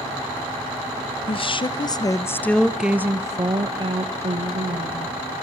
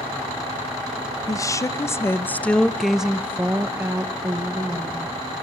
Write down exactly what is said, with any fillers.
He shook his head, still gazing far out over the water.